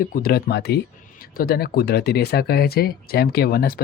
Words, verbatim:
કુદરતમાંથી, તો તેને કુદરતી રેસા કહે છે. જેમ કે વનસ્પતિ